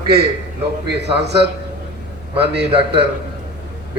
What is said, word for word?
के लोकप्रिय सांसद माननीय डॉक्टर